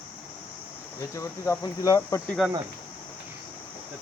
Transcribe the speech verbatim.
याच्यावरतीच आपण तिला पट्टी करणार.